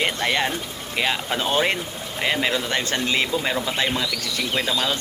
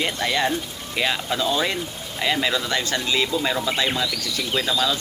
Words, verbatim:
Ayan, kaya panoorin. Ayan, mayroon na tayong one thousand, mayroon pa tayong mga tig fifty mga